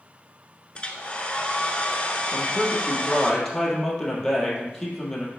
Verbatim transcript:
When perfectly dry, tie them up in a bag and keep them in a